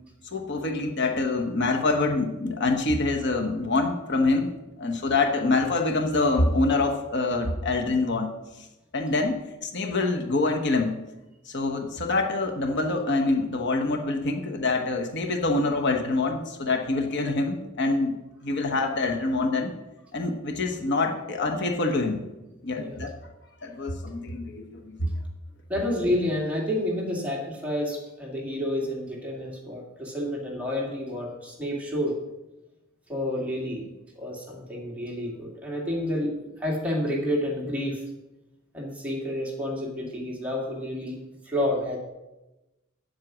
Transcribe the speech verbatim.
so perfectly that uh, Malfoy would unsheath his uh, wand from him, and so that Malfoy becomes the owner of uh, Aldrin wand, and then Snape will go and kill him. So, so that uh, Dumbledore, I mean, the Voldemort will think that uh, Snape is the owner of Aldrin wand, so that he will kill him, and he will have the Aldrin wand then, and which is not unfaithful to him. Yeah, that that was something really amazing. That was really, and I think even the sacrifice and the heroism, bitterness, what resentment and loyalty, what Snape showed for Lily was something really good. And I think the lifetime regret and grief and the secret responsibility, his love for Lily, flawed.